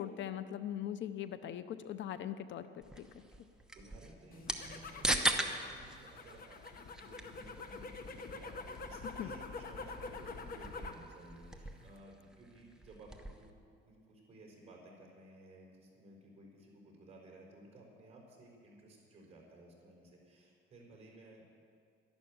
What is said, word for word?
जोड़ते हैं, मतलब मुझे ये बताइए कुछ उदाहरण के तौर पर देकर। जब आप कुछ कोई ऐसी बातें कर रहे हैं जिसमें कि कोई किसी को गुदगुदा दे रहा है, तो उनका अपने आप से एक इंटरेस्ट जुड़ जाता है उस गाने से। फिर भले ही मैं